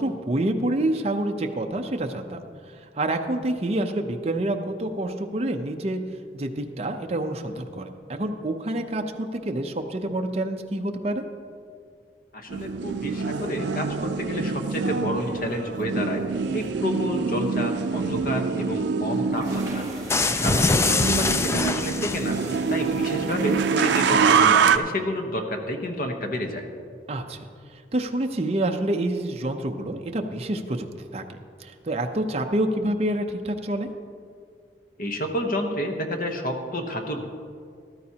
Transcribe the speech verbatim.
তো বইয়ে পড়েই সাগরের যে কথা সেটা জানতাম। আর এখন দেখি আসলে বিজ্ঞানীরা কত কষ্ট করে নিচে যে দিকটা এটা অনুসন্ধান করে। এখন ওখানে কাজ করতে গেলে সবচেয়ে বড় চ্যালেঞ্জ কি হতে পারে? আসলে গভীর সাগরে কাজ করতে গেলে সবচাইতে বড় চ্যালেঞ্জ হয়ে দাঁড়ায় এই প্রবল জলচাপ, অন্ধকার এবং কম তাপমাত্রা। তাপমাত্রা অনুমানিক যেখানে আসলে থেকে না, তাই বিশেষভাবে শরীরে যে যন্ত্রগুলো আছে সেগুলোর দরকারটাই কিন্তু অনেকটা বেড়ে যায়। আচ্ছা। তো শুনেছি আসলে এই যে যন্ত্রগুলো এটা বিশেষ প্রযুক্তি থাকে। তো এত চাপেও কিভাবে এরা ঠিকঠাক চলে? এই সকল যন্ত্রে দেখা যায় শক্ত ধাতুর